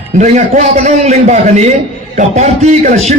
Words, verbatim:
Nengah kuah penong lingba kani ke parti kalau